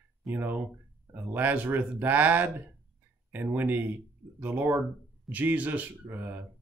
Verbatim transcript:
You know, uh, Lazarus died, and when he, the Lord Jesus uh,